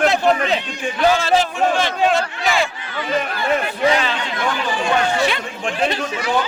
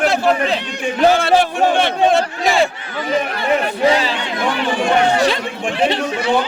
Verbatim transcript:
But they don't